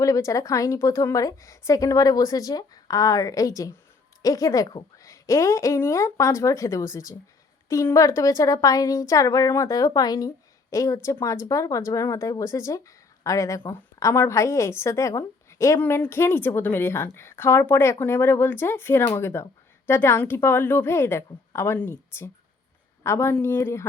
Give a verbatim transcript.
বলে বেচারা খায়নি প্রথমবারে, সেকেন্ডবারে বসেছে। আর এই যে একে দেখো, এ এই নিয়ে পাঁচবার খেতে বসেছে। তিনবার তো বেচারা পায়নি, চারবারের মাথায়ও পায়নি, এই হচ্ছে পাঁচবার, পাঁচবারের মাথায় বসেছে। আর এ দেখো আমার ভাই এর সাথে এখন এ মেন খেয়ে নিচ্ছে প্রথমে রেহান, খাওয়ার পরে এখন এবারে বলছে ফের আমাকে দাও, যাতে আংটি পাওয়ার লোভে এই দেখো আবার নিচ্ছে, আবার নিয়ে রেহান